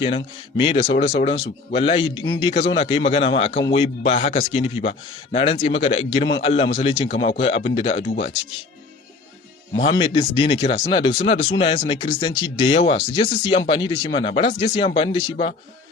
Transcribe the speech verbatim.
kenan me da sauran sauransu. Wallahi in dai ka zauna kai magana ma akan wai ba haka suke nufi ba, na rantse maka da girman Allah musuluncin kama akwai abin da da a duba a ciki. Muhammad din su daina kira, suna da suna da sunayensu na Kiristanci da yawa, su je su yi amfani da shi mana, ba za su je su yi amfani da shi ba.